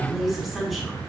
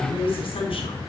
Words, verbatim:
This is essential.